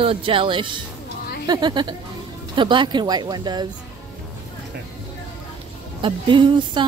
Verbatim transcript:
A little jealous. The black and white one does. A boo sign.